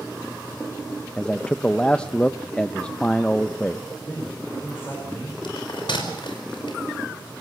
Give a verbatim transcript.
as I took a last look at his fine old face.